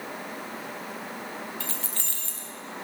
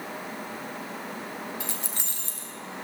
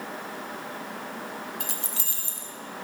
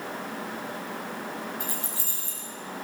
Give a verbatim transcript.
(no speech)